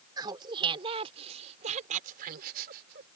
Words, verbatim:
Oh, yeah, that, that that's funny.